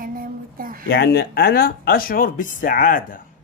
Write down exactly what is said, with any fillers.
أنا متحمس. يعني أنا أشعر بالسعادة.